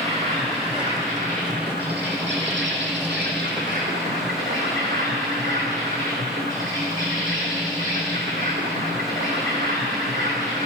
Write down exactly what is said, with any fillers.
(no speech)